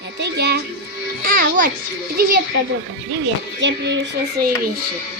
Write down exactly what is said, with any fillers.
Это я. А, вот. Привет, подруга. Привет. Я принесла свои вещи.